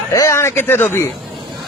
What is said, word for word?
ए हाणे किथे थो बीहे